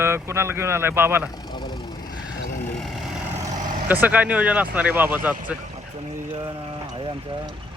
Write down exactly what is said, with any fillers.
कुणाला घेऊन आलाय? बाबाला. कसं काय नियोजन असणार आहे बाबाचं आजचं? आजचं नियोजन आहे आमचा